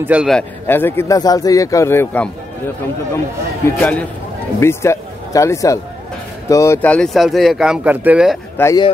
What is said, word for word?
चल रहा है। ऐसे कितना साल से ये कर रहे हो काम? ये कम से कम बीस चालीस बीस चालीस साल। तो चालीस साल से ये काम करते हुए, तो आइए